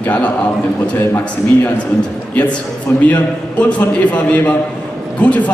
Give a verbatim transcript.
Galaabend im Hotel Maximilians und jetzt von mir und von Eva Weber gute Fahrt.